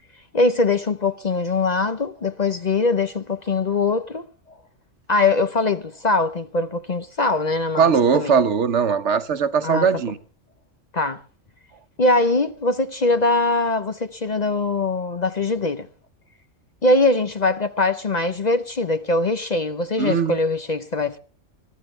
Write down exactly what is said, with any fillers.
E aí você deixa um pouquinho de um lado, depois vira, deixa um pouquinho do outro. Ah, eu, eu falei do sal, tem que pôr um pouquinho de sal, né, na massa Falou, também. falou. Não, a massa já tá Ah, tá bom. salgadinha. Tá. E aí você tira da, você tira do, da frigideira. E aí a gente vai para a parte mais divertida, que é o recheio. Você já escolheu Hum, o recheio que você vai